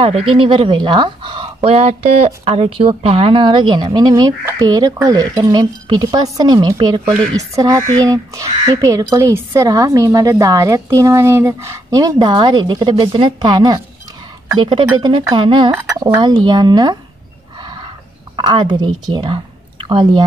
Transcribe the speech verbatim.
අරගෙන ඉවර වෙලා ඔයාට අර කිව්ව පෑන අරගෙන මෙන්න මේ පෙරකොලේ කියන්නේ මේ පිටිපස්ස නෙමෙයි පෙරකොලේ ඉස්සරහා තියෙන මේ පෙරකොලේ ඉස්සරහා මේ මඩ ධාරයක් තියෙනව නේද මේ ධාරේ දෙකට බෙදෙන තැන දෙකට බෙදෙන තැන ඔයා ලියන්න ආදරේ කියලා ඔයා